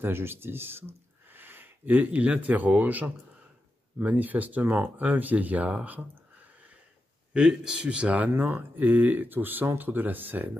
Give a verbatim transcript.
d'injustice, et il interroge manifestement un vieillard, et Suzanne est au centre de la scène.